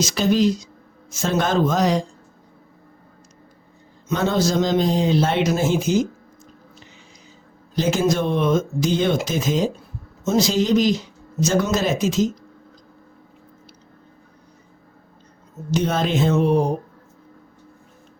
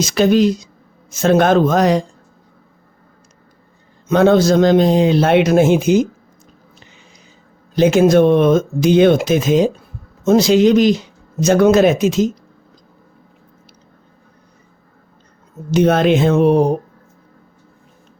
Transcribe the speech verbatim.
इसका भी श्रृंगार हुआ है। मानो उस समय में लाइट नहीं थी, लेकिन जो दिए होते थे उनसे ये भी जगमग रहती थी। दीवारें हैं वो